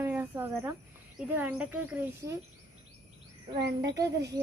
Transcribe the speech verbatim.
സ്വാഗതം. ഇത് വെണ്ടക്ക കൃഷി വെണ്ടക്ക കൃഷി